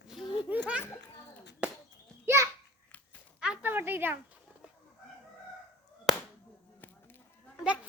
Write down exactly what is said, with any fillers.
একটা বাটাই দাম দেখ